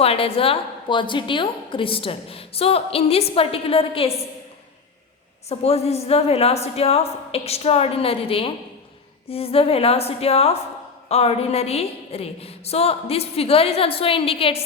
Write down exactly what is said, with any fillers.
as a positive crystal. So in this particular case, suppose this is the velocity of extraordinary ray, this is the velocity of ordinary ray. So this figure is also indicates